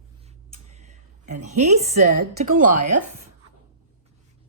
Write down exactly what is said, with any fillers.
And he said to Goliath,